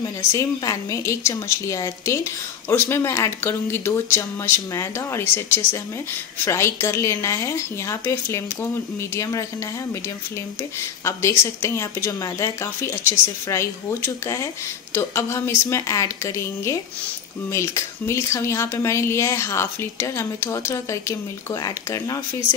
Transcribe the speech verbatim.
मैंने same pan में एक चम्मच लिया है तेल और उसमें मैं ऐड करूंगी दो चम्मच मैदा और इसे अच्छे से हमें फ्राई कर लेना है। यहाँ पे फ्लेम को मीडियम रखना है, मीडियम फ्लेम पे। आप देख सकते हैं यहाँ पे जो मैदा है काफ़ी अच्छे से फ्राई हो चुका है। तो अब हम इसमें ऐड करेंगे मिल्क। मिल्क हम यहाँ पे मैंने लिया है हाफ लीटर। हमें थोड़ा थोड़ा करके मिल्क को ऐड करना और फिर से